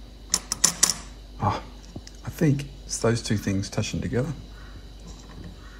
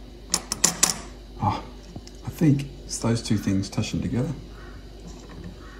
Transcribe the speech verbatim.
Oh, I think it's those two things touching together.